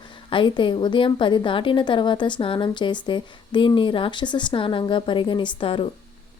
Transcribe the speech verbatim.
అయితే ఉదయం పది దాటిన తర్వాత స్నానం చేస్తే దీన్ని రాక్షస స్నానంగా పరిగణిస్తారు.